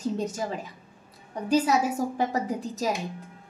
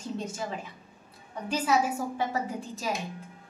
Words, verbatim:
कोथिंबीरच्या वड्या अगदी साध्या सोप्या पद्धतीच्या आहेत.